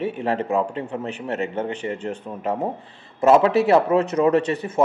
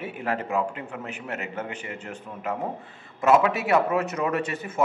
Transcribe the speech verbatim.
ఇలాంటి property information మేము రెగ్యులర్గా షేర్ చేస్తూ ఉంటాము. ప్రాపర్టీకి అప్రోచ్ రోడ్ వచ్చేసి